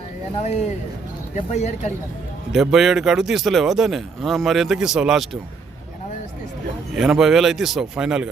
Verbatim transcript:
డెబ్బై ఏడుకి అడిగాను. డెబ్బై ఏడుకి అడిగితే ఇస్తలేవా దాన్ని? మరి ఎంతకి ఇస్తావు లాస్ట్? ఎనభై వేలు అయితే ఇస్తావు ఫైనల్గా.